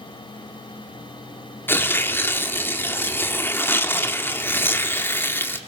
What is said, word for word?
(no speech)